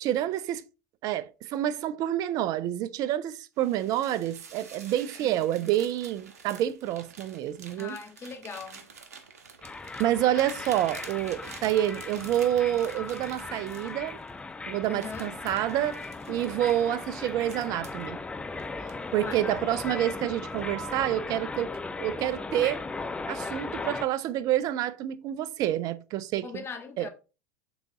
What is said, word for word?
tirando esses é, são, mas são pormenores, e tirando esses pormenores, é, é bem fiel, é bem, tá bem próximo mesmo, viu? Ai, que legal. Mas olha só, o, Tayene, eu vou, eu vou dar uma saída, vou dar uma descansada e vou assistir Grey's Anatomy. Porque da próxima vez que a gente conversar, eu quero ter, eu quero ter assunto para falar sobre Grey's Anatomy com você, né? Porque eu sei Combinado, que... Combinado, então. É,